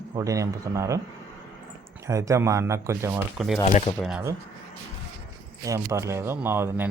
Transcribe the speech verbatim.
వడ్డీ నింపుతున్నారు. అయితే మా అన్నకు కొంచెం వర్క్ ఉండి రాలేకపోయినాడు. ఏం పర్లేదు, మా వదిన